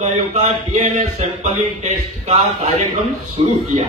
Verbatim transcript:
आयोग का DNA sampling test का कार्यक्रम शुरू किया।